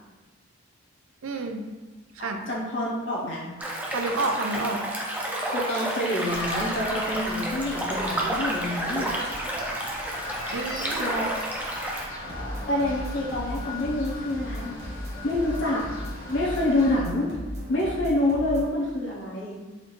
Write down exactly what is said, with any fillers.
อืมค่ะจันพรออกไหมพอนึกออกพอนึกออกคือตอนเคยอยู่ในนั้นจะไปหาผู้หญิงคนหนึ่งที่อยู่ในนั้นประเด็นคือตอนแรกผมไม่รู้คืออะไรไม่รู้จักไม่เคยดูหนังไม่เคยรู้เลยว่ามันคืออะไร